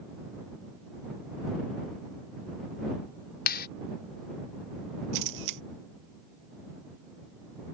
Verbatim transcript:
(no speech)